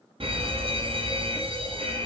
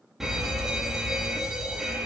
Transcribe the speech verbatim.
(no speech)